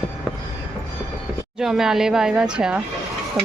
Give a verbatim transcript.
જો અમે આ લેવા આવ્યા છે આ